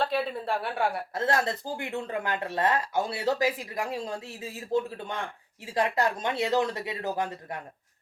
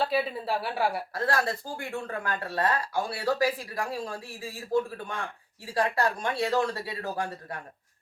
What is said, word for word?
கேட்டு நின்றாங்கன்றாங்க. அதுதான் அந்த ஸ்கூபி டூன்ற மேட்டர்ல அவங்க ஏதோ பேசிட்டு இருக்காங்க. இவங்க வந்து இது இது போட்டுக்கிட்டுமா, இது கரெக்டா இருக்குமான்னு ஏதோ ஒன்று கேட்டுட்டு உட்காந்துட்டு இருக்காங்க.